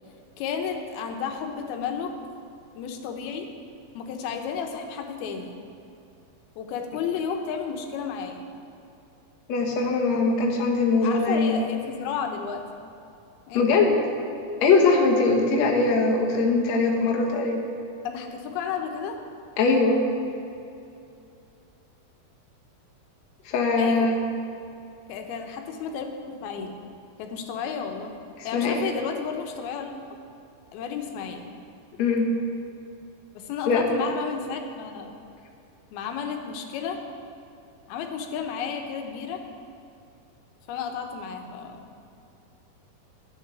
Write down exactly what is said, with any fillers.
كانت عندها حب تملك مش طبيعي، وما كانتش عايزاني اصاحب حد تاني، وكانت كل يوم تعمل مشكله معايا. لا الصراحة ما ما كانش عندي الموضوع ده عارفه هي يعني. هي في صراع دلوقتي. ايه؟ بجد؟ ايوه صح، ما انتي قلتي لي عليها وكلمتي عليها في مرة تقريبا. انا حكيت لكم عنها قبل كده. ايوه. ف ايوه ك- كان حتى اسمها تقريبا اسماعيل، كانت مش طبيعيه والله. يعني مش اسمها عارفه هي ايه؟ دلوقتي برضه مش طبيعيه ولا لأ. مريم اسماعيل. امم. بس انا لا. قطعت معاها بقى من ساعه ما ما عملت مشكله عملت مشكله معايا كده كبيره، فانا قطعت معاها.